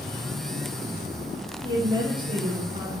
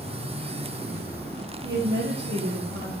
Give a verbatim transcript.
He admitted to the